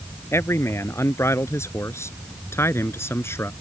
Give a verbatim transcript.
Every man unbridled his horse, tied him to some shrub.